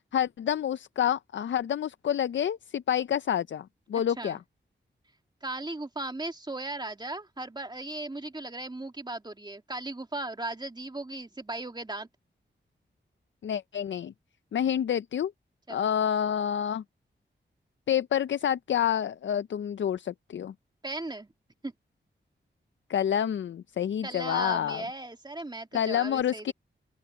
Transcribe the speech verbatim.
हरदम उसका हरदम उसको लगे सिपाही का साजा। बोलो अच्छा। क्या। काली गुफा में सोया राजा, हर बार ये मुझे क्यों लग रहा है मुंह की बात हो रही है। काली गुफा, राजा जीभ होगी, सिपाही हो गए दांत। नहीं नहीं, मैं हिंट देती हूँ। चलो। अ, पेपर के साथ क्या अ, तुम जोड़ सकती हो। पेन। कलम। सही कलम, जवाब। यस, अरे मैं तो कलम जवाब ही और सही उसकी दे।